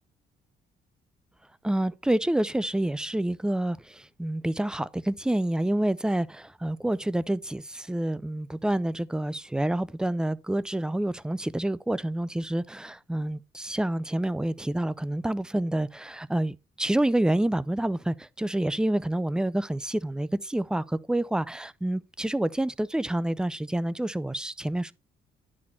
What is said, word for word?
呃，对，这个确实也是一个，嗯，比较好的一个建议啊。因为在，呃，过去的这几次，嗯，不断地这个学，然后不断地搁置，然后又重启的这个过程中，其实，嗯，像前面我也提到了，可能大部分的呃，其中一个原因吧，不是大部分，就是也是因为可能我没有一个很系统的一个计划和规划。嗯，其实我坚持的最长的一段时间呢，就是我是前面说